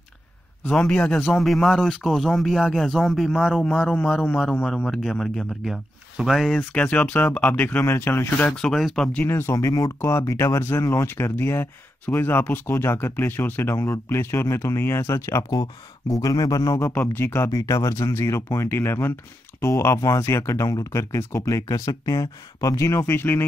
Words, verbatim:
Zombie आ गया, zombie मारो इसको, ज़ॉम्बी आ गया, ज़ॉम्बी मारो मारो मारो मारो मारो, मर गया मर गया मर गया। सो गाइस कैसे हो आप सब, आप देख रहे हो मेरे चैनल विशुटैक। सो गाइस पबजी ने ज़ॉम्बी मोड का बीटा वर्जन लॉन्च कर दिया है। सो गाइस आप उसको जाकर प्ले स्टोर से डाउनलोड, प्ले स्टोर में तो नहीं है सच, आपको गूगल में भरना होगा पबजी का beta version zero point eleven, तो आप वहां से आकर डाउनलोड करके इसको प्ले कर सकते हैं। पबजी ने ऑफिशियली नहीं